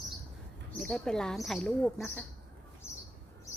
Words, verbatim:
นี่ก็เป็นร้านถ่ายรูปนะคะ